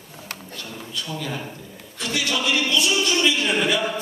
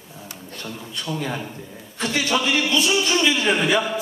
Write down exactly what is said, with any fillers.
전국 총회할 때 그때 저들이 무슨 준비를 했느냐?